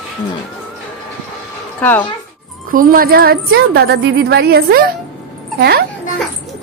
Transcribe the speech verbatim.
খাও। খুব মজা হচ্ছে দাদা দিদির বাড়ি এসে। হ্যাঁ